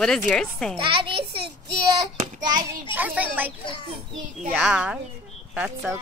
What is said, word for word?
What does yours say? Daddy says dear. Daddy. That's like my cookie. Yeah, that's so